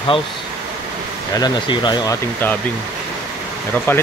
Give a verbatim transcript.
house. Kaya lang nasira yung ating tabing. Pero palit